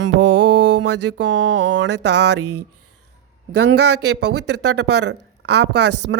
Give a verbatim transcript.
शंभो मज कौन तारी। गंगा के पवित्र तट पर आपका स्मरण